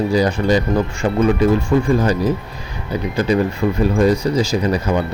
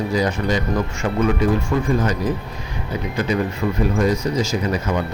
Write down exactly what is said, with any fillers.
যে আসলে এখনো সবগুলো টেবিল ফুলফিল হয়নি, এক একটা টেবিল ফুলফিল হয়েছে যে সেখানে খাবার